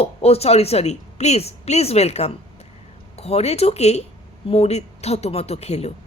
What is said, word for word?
O sorry sorry please please welcome. ঘরে ঢুকেই মৌরি থতমত খেলো।